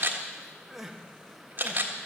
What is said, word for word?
(no speech)